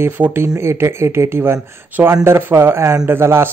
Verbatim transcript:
fourteen eight eighty-one. So under uh, and the last